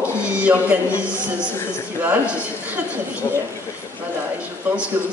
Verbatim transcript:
qui organise ce festival. Je suis très très fière. Voilà, et je pense que vous